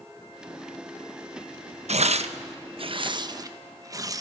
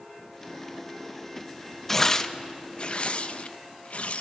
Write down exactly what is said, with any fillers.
(no speech)